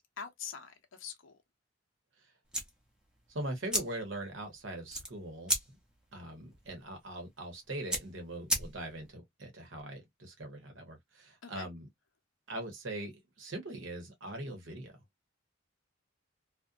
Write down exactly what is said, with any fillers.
outside of school? So my favorite way to learn outside of school, um, and I'll, I'll I'll state it, and then we'll we'll dive into into how I discovered how that works. Okay. Um, I would say simply is audio video.